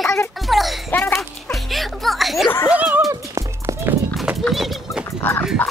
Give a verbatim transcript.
Empuk loh. Jangan makan. Empuk.